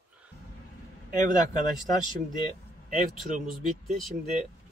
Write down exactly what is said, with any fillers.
Evet arkadaşlar, şimdi ev turumuz bitti. Şimdi